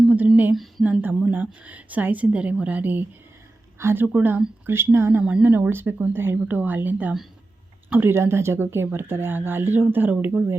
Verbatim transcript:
ಮೊದಲನೇ ನನ್ನ ತಮ್ಮನ ಸಾಯಿಸಿದ್ದಾರೆ ಮುರಾರಿ. ಆದರೂ ಕೂಡ ಕೃಷ್ಣ ನಮ್ಮ ಅಣ್ಣನ ಉಳಿಸ್ಬೇಕು ಅಂತ ಹೇಳ್ಬಿಟ್ಟು ಅಲ್ಲಿಂದ ಅವ್ರು ಇರೋಂಥ ಜಾಗಕ್ಕೆ ಬರ್ತಾರೆ. ಆಗ ಅಲ್ಲಿರುವಂತಹ ರೌಡಿಗಳು